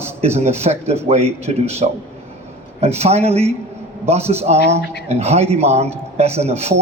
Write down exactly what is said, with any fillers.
is an effective way to do so. And finally, buses are in high demand as an affordable